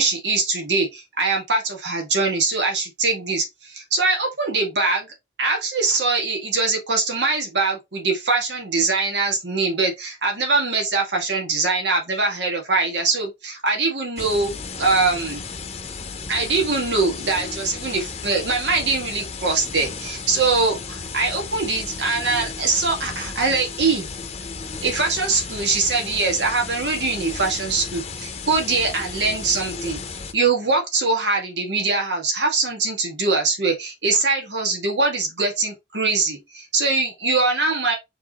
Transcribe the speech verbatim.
she is today. I am part of her journey, so I should take this. So I opened the bag. I actually saw it, it was a customized bag with the fashion designer's name, but I've never met that fashion designer. I've never heard of her either. So I didn't even know um I didn't even know that it was even a, my mind didn't really cross there. So I opened it and I saw, I, I like, hey, a fashion school? She said, yes, I have enrolled you in a fashion school. Go there and learn something. You've worked so hard in the media house. Have something to do as well. A side hustle. The world is getting crazy. So you, you are now married